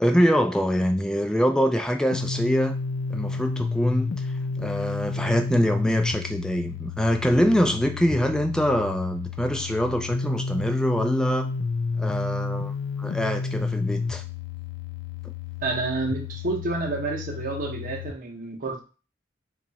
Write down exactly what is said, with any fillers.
الرياضة يعني الرياضة دي حاجة أساسية المفروض تكون آه، في حياتنا اليومية بشكل دايم. آه، كلمني يا صديقي، هل أنت بتمارس رياضة بشكل مستمر ولا آه، قاعد كده في البيت؟ انا من طفولتي وانا بمارس الرياضه بدايه من كره